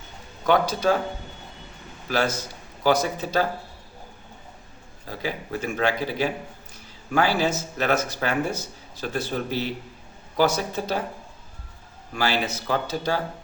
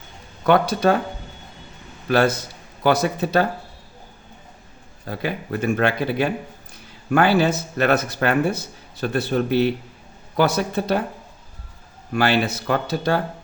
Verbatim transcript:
cot theta plus cosec theta, okay, within bracket again, minus, let us expand this, so this will be cosec theta minus cot theta